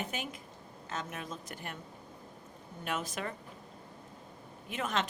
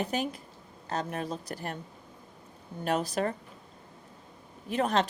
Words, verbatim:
I think. Abner looked at him. No, sir. You don't have